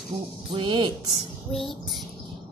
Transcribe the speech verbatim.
Wait. Wait.